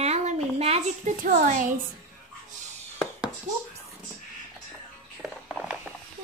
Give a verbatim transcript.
Now let me magic the toys. Whoops.